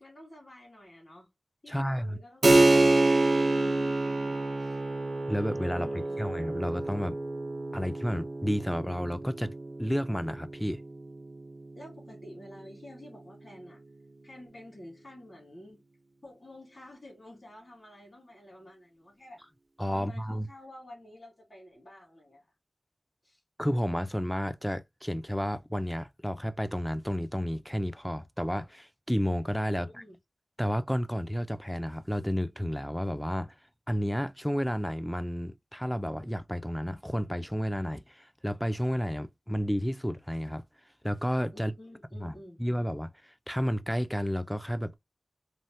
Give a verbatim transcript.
มันต้องสบายหน่อยอะเนาะที่ใช่ฟังครับ มันก็ต้องแล้วแบบเวลาเราไปเที่ยวไงครับเราก็ต้องแบบอะไรที่มันดีสำหรับเราเราก็จะเลือกมันอะครับพี่แล้วปกติเวลาไปเที่ยวที่บอกว่าแพลนอะแพลนเป็นถึงขั้นเหมือนหกโมงเช้าสิบโมงเช้าทำอะไรต้องไปอะไรประมาณไหนหรือว่าแค่แบบอ๋อ ประมาณคร่าวๆว่าวันนี้เราจะไปไหนบ้างอะไรอย่างเงี้ยค่ะคือผมมาส่วนมากจะเขียนแค่ว่าวันเนี้ยเราแค่ไปตรงนั้นตรงนี้ตรงนี้แค่นี้พอแต่ว่ากี่โมงก็ได้อืแล้วแต่มแต่ว่าก่อนก่อนที่เราจะแพลนนะครับเราจะนึกถึงแล้วว่าแบบว่าอันเนี้ยช่วงเวลาไหนมันถ้าเราแบบว่าอยากไปตรงนั้นอะควรไปช่วงเวลาไหนแล้วไปช่วงเวลาเนี่ยมันดีที่สุดอะไรเงี้ยครับแล้วก็จะอืมเลือกสถานอืมอืมที่ว่าแบบว่าถ้ามันใกล้กันเราก็แค่แบบ